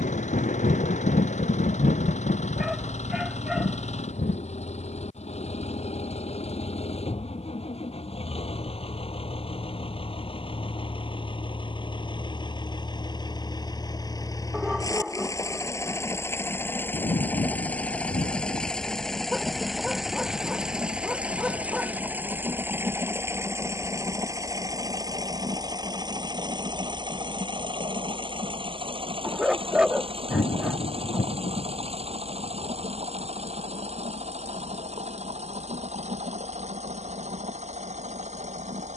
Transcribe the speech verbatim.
(no speech)